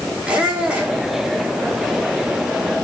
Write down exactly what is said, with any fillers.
(no speech)